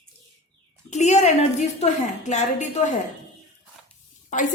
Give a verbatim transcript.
Clear energies तो हैं, clarity तो है।